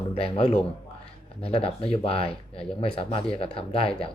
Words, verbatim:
รุนแรงน้อยลงในระดับนโยบายยังไม่สามารถที่จะกระทำได้อย่าง